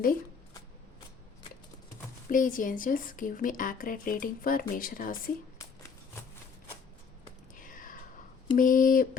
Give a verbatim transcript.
Please angels, give me accurate reading for మేషరాశి. మీ